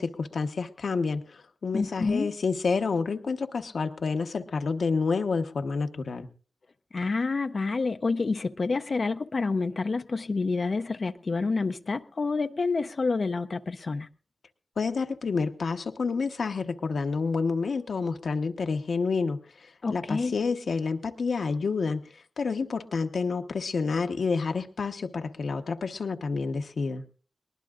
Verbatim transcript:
circunstancias cambian, un Ujú. mensaje sincero o un reencuentro casual pueden acercarlos de nuevo de forma natural. Ah, vale. Oye, ¿y se puede hacer algo para aumentar las posibilidades de reactivar una amistad o depende solo de la otra persona? Puedes dar el primer paso con un mensaje recordando un buen momento o mostrando interés genuino. La Ok. paciencia y la empatía ayudan, pero es importante no presionar y dejar espacio para que la otra persona también decida.